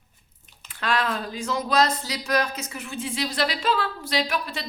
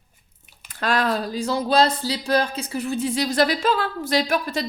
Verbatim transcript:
Ah, les angoisses, les peurs, qu'est-ce que je vous disais? Vous avez peur, hein? Vous avez peur peut-être